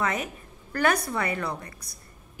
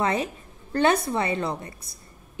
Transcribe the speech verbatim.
y plus y log x